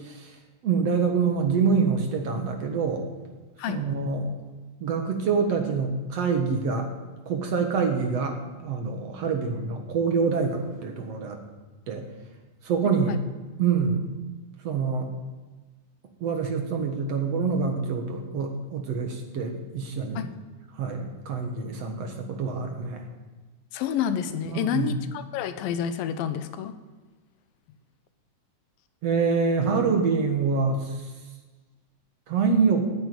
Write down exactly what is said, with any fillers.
うん、大学のまあ事務員をしてたんだけど、そはい。の学長たちの会議が、国際会議があのハルビンの工業大学っていうところであって、そこに、はい。うん、その私が勤めてたところの学長とお、お連れして一緒に、はい。はい、会議に参加したことはあるね。そうなんですね。え、何日間くらい滞在されたんですか？えーハルビンはさん、よっ